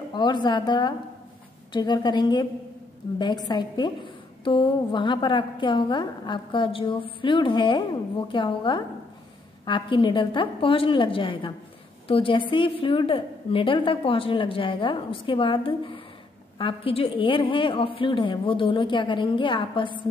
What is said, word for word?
और ज़्यादा ट्रिगर करेंगे बैक साइड पे, तो वहाँ पर आपको क्या होगा, आपका जो फ्लूइड है वो क्या होगा, आपकी निडल तक पहुँचने लग जाएगा। तो जैसे ही फ्लूइड निडल तक पहुँचने लग जाएगा, उसके बाद आपकी जो एयर है और फ्लूइड है वो दोनों क्या करेंगे, आपस